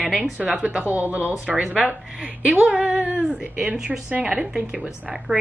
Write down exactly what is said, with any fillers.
So that's what the whole little story is about. It was interesting. I didn't think it was that great.